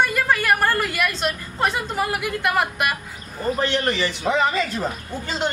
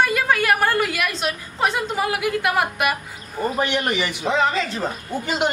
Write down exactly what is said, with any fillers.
ভাইয়া ভাইয়া আমার লইয়া আইছন কইছন তোমার লগে কিতা মাত্তা ও ভাইয়া লইয়া আইছো আমি আইছিবা উকিল